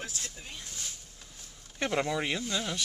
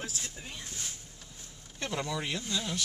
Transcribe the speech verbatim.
Let's hit the van. Yeah, but I'm already in this.